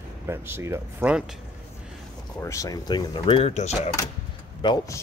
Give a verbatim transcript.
Bench seat up front. Of course, same thing in the rear. It does have belts.